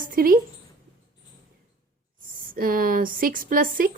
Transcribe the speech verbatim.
three, six plus six